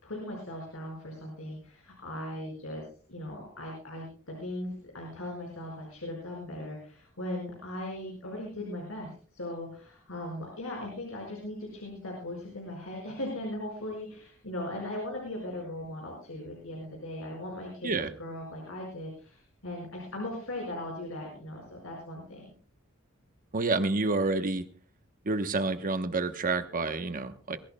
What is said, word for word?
putting myself down for something. I just, you know, I, I, the things I'm telling myself I should have done better when I already did my best. So, um, yeah, I think I just need to change that voices in my head and hopefully, you know, and I want to be a better role model too at the end of the day. I want my kids to Yeah. grow up like I did. And I, I'm afraid that I'll do that, you know, so that's one thing. Well, yeah, I mean, you already you already sound like you're on the better track by, you know, like